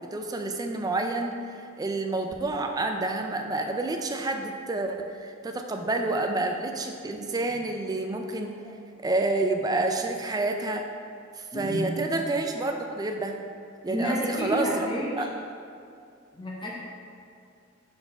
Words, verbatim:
بتوصل لسن معين الموضوع عندها ما قبلتش حد تتقبله، ما قبلتش الإنسان اللي ممكن يبقى شريك حياتها، فهي تقدر تعيش برضه غير ده، يعني قصدي خلاص